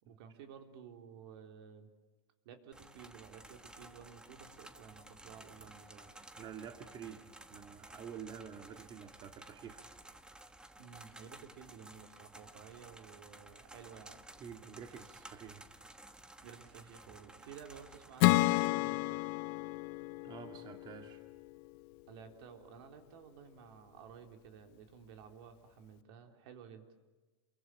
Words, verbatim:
وكان في برضه آه، لعبت باتل فيلد بقى، لعبت باتل فيلد واحد و اتنين، بس اوفلاين ما كنتش بلعب اونلاين وكده. انا لعبت تلاتة. أنا اول لعبه باتل فيلد بتاعت الفشيخ. امم هي باتل فيلد جميلة الصراحة، واقعية وحلوة يعني. في جرافيكس خفيف. غير ما كان في لعبة برضه اسمها اه بس ملعبتهاش. لعبتها، انا لعبتها والله مع قرايبي كده يعني، لقيتهم بيلعبوها فحملتها، حلوة جدا.